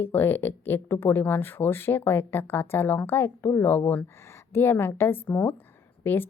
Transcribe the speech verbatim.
একটু পরিমাণ সর্ষে, কয়েকটা কাঁচা লঙ্কা, একটু লবণ দিয়ে আমি একটা স্মুথ পেস্ট